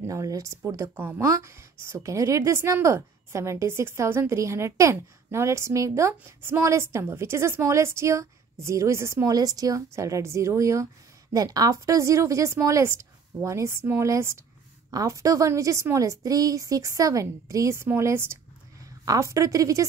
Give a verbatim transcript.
Now let's put the comma. So can you read this number? seventy-six thousand three hundred ten. Now let's make the smallest number. Which is the smallest here? zero is the smallest here. So I'll write zero here. Then after zero, which is smallest? one is smallest. After one, which is smallest? three, six, seven. three is smallest. After three, which is